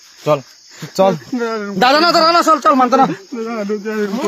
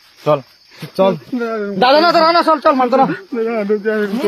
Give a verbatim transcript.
চল চল দাদা না দাদা না চল চল মানতো না